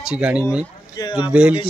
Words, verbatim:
अच्छी गाड़ी में जो बेल की